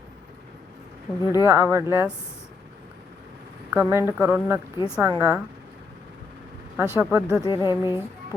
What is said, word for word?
Video आवडल्यास comment करून नक्की सांगा. अशा पद्धतीने मी